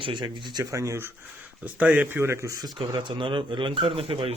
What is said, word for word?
Jak widzicie, fajnie już dostaje piórek, już wszystko wraca na rękorny chyba już.